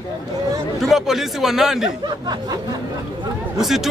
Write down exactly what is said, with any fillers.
Tuma polisi wa Nandi. Usitu